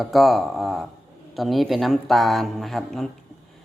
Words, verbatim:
แล้วก็ตรงนี้เป็นน้ำตาลนะครับน้